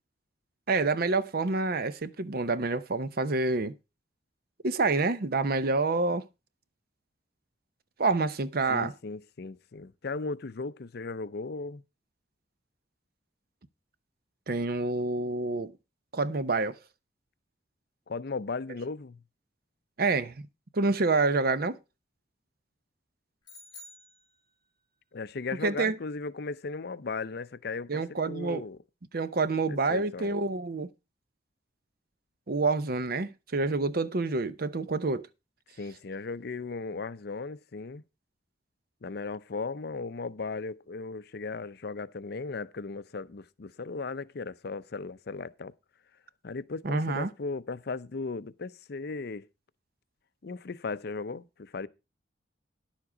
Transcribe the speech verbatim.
É, da melhor forma é sempre bom, da melhor forma fazer isso aí, né? Da melhor forma, assim, Sim, pra. sim, sim, sim. Tem algum outro jogo que você já jogou? Tem o cód Mobile. COD Mobile de novo? É, tu não chegou a jogar, não? Já cheguei a Porque jogar, tem, inclusive eu comecei no mobile, né? Só que aí eu tem um passei cód Mo- pro tem um cód P C Mobile e tem só. o, o Warzone, né? Você já jogou todos os dois, tanto um quanto o outro. Sim, sim, eu joguei o Warzone, sim, da melhor forma. O mobile eu, eu cheguei a jogar também na época do meu cel- do, do celular, né? Que era só celular, celular e tal. Aí depois passei mais Aham. pro, pra fase do, do P C. E um Free Fire, você já jogou? Free Fire?